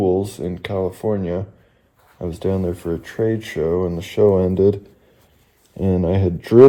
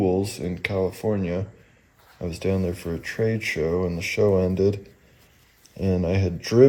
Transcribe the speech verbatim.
in California. I was down there for a trade show, and the show ended, and I had drilled